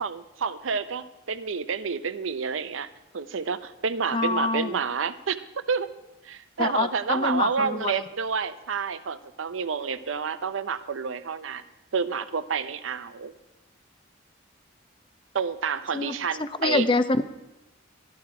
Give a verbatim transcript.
ของของเธอก็เป็นหมีเป็นหมีเป็นหมีอะไรอย่างเงี้ยของฉันก็เป็นหมาใช่เป็นหมาเป็นหมาแต่แต่ขอองฉันต้ต้อองงแบเป็นบหมาวงคนรวเล็ยบด้วยใช่ของฉันต้องมีวงเล็บด้วยว่าต้องเป็นหมาคนรวยเท่านั้นคือหมาทั่วไปไม่เอาตรงตามคอฉันนดิชันฉันคุยเป๊ะกับเจสัน